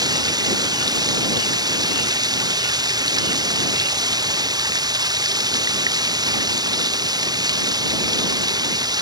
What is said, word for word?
(no speech)